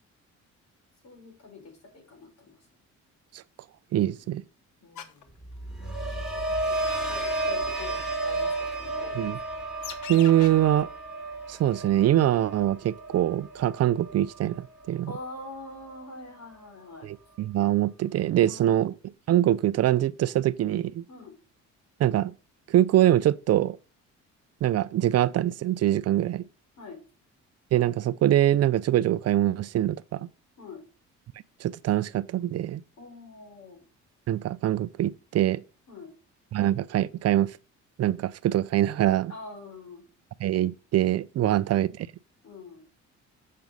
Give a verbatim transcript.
そういう旅できたらいいかなと思います。そっか、いいですね。うん、僕は、そうですね、今は結構か、韓国行きたいなっていうのを、ああ、はいはいはいはい。今思ってて、で、その、韓国トランジットした時に、うん。なんか、空港でもちょっと、なんか、時間あったんですよ、じゅうじかんぐらい。はい。で、なんかそこで、なんかちょこちょこ買い物してんのとか、はい。ちょっと楽しかったんで、おお。なんか韓国行って、はい。まあなんか買い、買い物、なんか服とか買いながら、ああ。カフェ行って、ご飯食べて、うん。